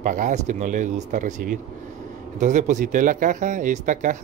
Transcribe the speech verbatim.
pagadas que no les gusta recibir. Entonces deposité la caja, esta caja